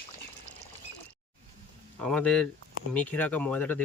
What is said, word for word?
আমাদের মেখে রাখা ময়দাটা